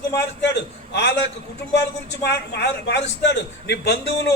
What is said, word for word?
మారుస్తాడు, వాళ్ళ కుటుంబాల గురించి మారుస్తాడు, నీ బంధువులు